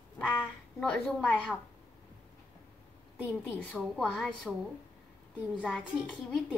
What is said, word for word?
ba. Nội dung bài học: tìm tỷ số của hai số, tìm giá trị khi biết tỷ